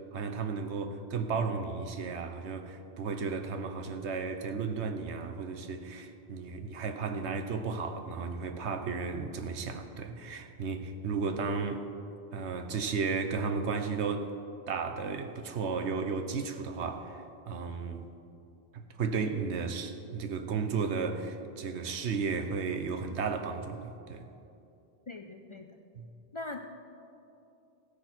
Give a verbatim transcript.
好像他们能够更包容你一些啊，好像不会觉得他们好像在在论断你啊，或者是你你害怕你哪里做不好，然后你会怕别人怎么想。对，你如果当呃这些跟他们关系都打得不错，有有基础的话，嗯，会对你的事这个工作的这个事业会有很大的帮助的。对。对的，对的。那